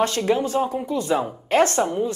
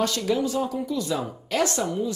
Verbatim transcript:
nós chegamos a uma conclusão. Essa música